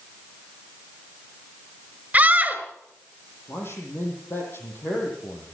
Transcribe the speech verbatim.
Why should men fetch and carry for him?